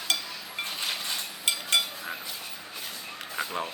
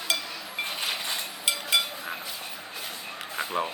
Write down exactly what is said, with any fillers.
ผักเรา